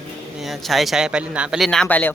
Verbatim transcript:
ใช้ใช้ไปเล่นน้ำไปเล่นน้ำไปเร็ว